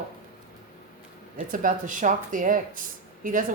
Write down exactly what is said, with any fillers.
It's about to shock the ex. He doesn't